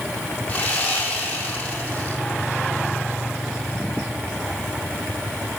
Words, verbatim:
(no speech)